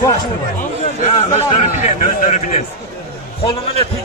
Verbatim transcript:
Başlayalım. Ya özleri bilen, özleri bilen. Kolunu ne